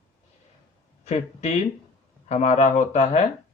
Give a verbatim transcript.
fifteen हमारा होता है